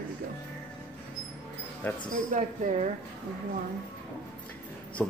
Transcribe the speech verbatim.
There you go. That's right back there is one. So